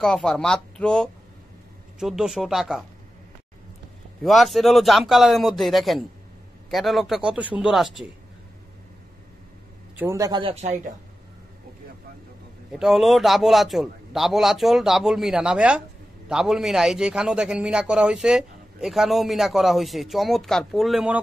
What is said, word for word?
ধাক্কা অফার মাত্র চোদ্দশো টাকা। ভিউয়ার্স এটা হলো জাম কালারের মধ্যে, দেখেন ক্যাটালগটা কত সুন্দর আসছে। চলুন দেখা যাক শাড়িটা। এটা হলো ডাবল আঁচল, ডাবল আঁচল ডাবল মিনা না ভাইয়া, ডাবল মিনা। এই যে এখানেও দেখেন মিনা করা হয়েছে, এখানেও মিনা করা হয়েছে, চমৎকার। পরলে মনে